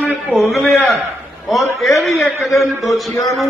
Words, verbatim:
ਭੋਗ ਲਿਆ ਔਰ ਇਹ ਵੀ ਇੱਕ ਦਿਨ ਦੋਸ਼ੀਆਂ ਨੂੰ